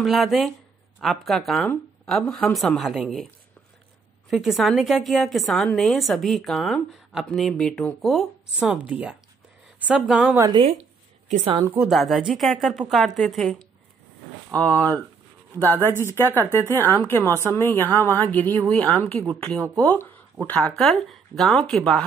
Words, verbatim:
संभला दें, आपका काम अब हम संभालेंगे। फिर किसान ने क्या किया, किसान ने सभी काम अपने बेटों को सौंप दिया। सब गांव वाले किसान को दादाजी कहकर पुकारते थे और दादाजी क्या करते थे, आम के मौसम में यहाँ वहाँ गिरी हुई आम की गुठलियों को उठाकर गांव के बाहर